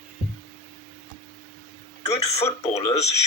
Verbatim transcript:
Good footballers